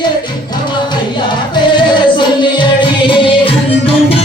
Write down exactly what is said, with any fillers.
சொல்லியடி